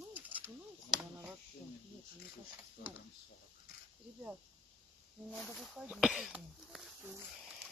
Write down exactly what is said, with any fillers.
Она вообще нет, мне кажется, ребят, не надо выходить.